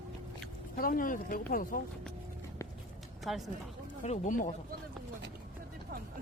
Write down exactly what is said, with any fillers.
화장실에서 배고파서 사왔어. 잘했습니다. 그리고 못 먹어서.